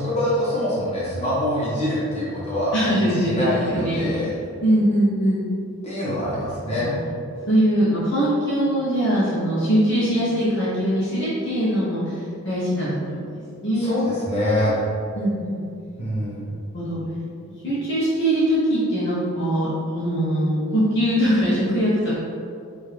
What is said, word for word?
職場だとそもそもね、スマホをいじるっていうことはしないのね。で、うんうんうん。っていうのはありますね。そういう、ま、環境をじゃあ、その、集中しやすい環境にするっていうのも大事なのかもですね。そうですね。うんうん。うん。なるほど。集中している時ってなんか、あの、呼吸とか食欲と